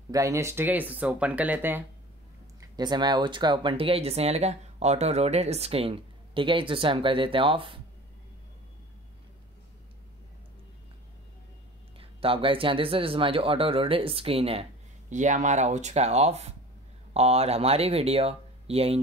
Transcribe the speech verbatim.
Guys ठीक है, इसे ओपन कर लेते हैं। जैसे मैं हो चुका है ओपन, ठीक है। जैसे यहाँ लिखा ऑटो रोटेट स्क्रीन, ठीक है, इसे हम कर देते हैं ऑफ। तो आप गाइस यहाँ देख सकते हो जैसे हमारा जो ऑटो रोटेट स्क्रीन है ये हमारा हो चुका है ऑफ, और हमारी वीडियो यही